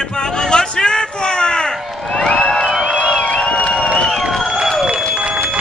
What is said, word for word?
Mama, let's hear it for her!